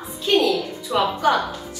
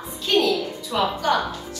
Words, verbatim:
스키니 조합과